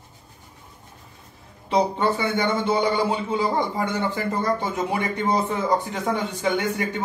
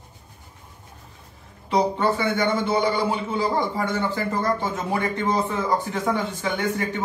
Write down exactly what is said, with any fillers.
तो क्रॉस करने जा रहा है दो अलग अलग मॉलिक्यूल होगा, अल्फा हाइड्रोजन एब्सेंट होगा, तो जो मोर एक्टिव ऑक्सीडेशन है जिसका लेस रिएक्टिव